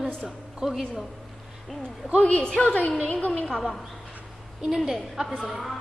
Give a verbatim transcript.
했어. 거기서 거기 세워져 있는 임금님 가방 있는데 앞에서